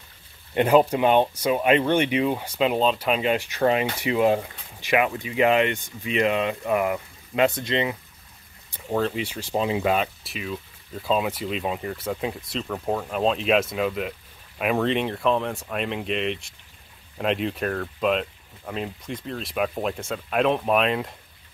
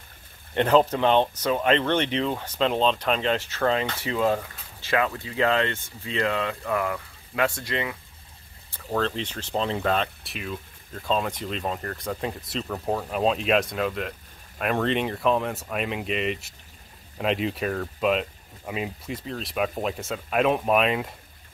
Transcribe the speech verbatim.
and help them out. So I really do spend a lot of time, guys, trying to uh, chat with you guys via uh, messaging, or at least responding back to your comments you leave on here, because I think it's super important. I want you guys to know that I am reading your comments, I am engaged, and I do care. But I mean, please be respectful. Like I said, I don't mind